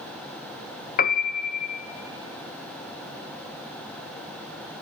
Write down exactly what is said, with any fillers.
(no speech)